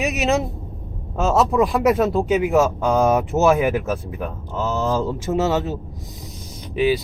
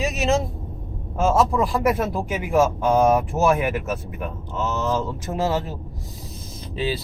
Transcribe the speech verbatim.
여기는 어, 앞으로 한백산 도깨비가 아, 좋아해야 될 것 같습니다. 아, 엄청난 아주 이